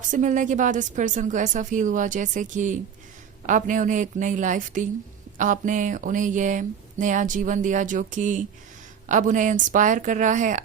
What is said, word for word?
आपसे मिलने के बाद इस पर्सन को ऐसा फील हुआ जैसे कि आपने उन्हें एक नई लाइफ दी, आपने उन्हें ये नया जीवन दिया जो कि अब उन्हें इंस्पायर कर रहा है